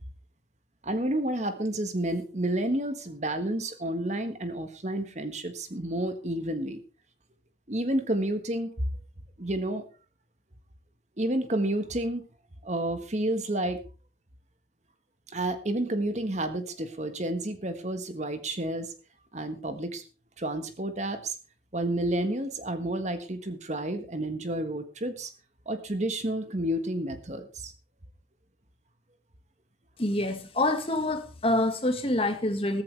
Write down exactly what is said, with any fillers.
And you know what happens is men, millennials balance online and offline friendships more evenly. Even commuting, you know, even commuting uh, feels like Uh, even commuting habits differ. Gen Z prefers ride shares and public s- transport apps, while millennials are more likely to drive and enjoy road trips or traditional commuting methods. Yes. Also, uh, social life is really